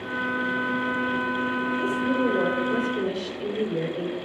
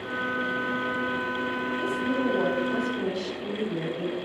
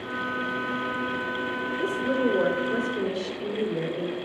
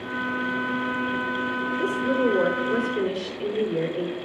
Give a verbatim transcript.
This little work was finished in the year eighteen